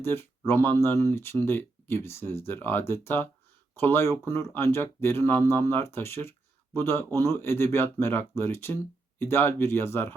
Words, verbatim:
romanlarının içinde gibisinizdir adeta. Kolay okunur ancak derin anlamlar taşır. Bu da onu edebiyat merakları için ideal bir yazar